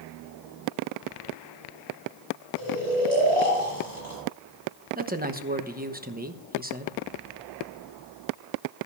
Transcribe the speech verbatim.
That's a nice word to use to me, he said.